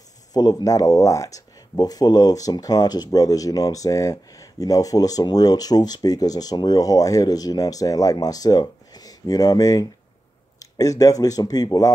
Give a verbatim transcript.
full of, not a lot, but full of some conscious brothers, you know what I'm saying? You know, full of some real truth speakers and some real hard hitters, you know what I'm saying, like myself. You know what I mean? It's definitely some people out